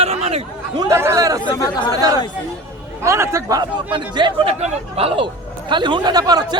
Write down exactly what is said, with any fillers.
মানে হুন্ডা চালায় রাস্তা মাথা হাজার আইছে অনেক ভালো মানে যে কোনো একটা ভালো খালি হুন্ডাটা পার হচ্ছে